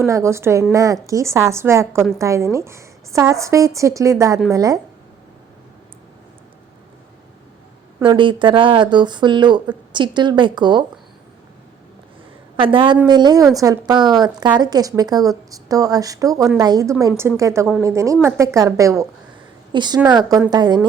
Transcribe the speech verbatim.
ಆಗೋಷ್ಟು ಎಣ್ಣೆ ಹಾಕಿ ಸಾಸಿವೆ ಹಾಕ್ಕೊತಾ ಇದ್ದೀನಿ. ಸಾಸಿವೆ ಚಿಟ್ಲಿದ್ದಾದಮೇಲೆ ನೋಡಿ ಈ ಥರ ಅದು ಫುಲ್ಲು ಚಿಟ್ಟಲ್ಬೇಕು. ಅದಾದಮೇಲೆ ಒಂದು ಸ್ವಲ್ಪ ಖಾರಕ್ಕೆ ಎಷ್ಟು ಬೇಕಾಗುತ್ತೋ ಅಷ್ಟು ಒಂದು ಐದು ಮೆಣಸಿನ್ಕಾಯಿ ತೊಗೊಂಡಿದ್ದೀನಿ ಮತ್ತು ಕರಿಬೇವು ಇಷ್ಟನ್ನ ಹಾಕ್ಕೊತಾ ಇದ್ದೀನಿ.